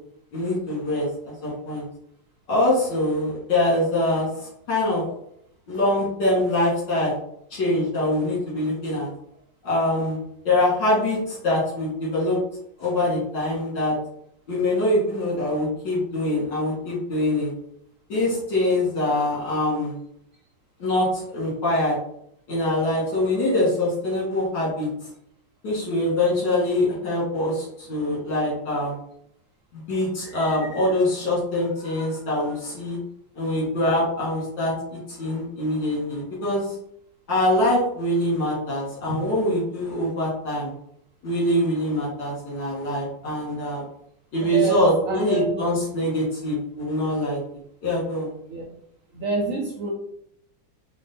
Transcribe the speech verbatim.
you need to rest at some point. Also, there's a s- kind of long-term lifestyle change that we need to be looking at. Um, there are habits that we've developed over the time that we may not even know that we'll keep doing and we'll keep doing it. These things are um, not required in our life. So we need a sustainable habit which will eventually help us to like um, beat um, all those short-term things that we see and we grab and we start eating immediately because our life really matters and what we do over time really really matters in our life and uh, the Yes, result when it and turns negative we will not like it. Yeah, go. yeah, there's this rule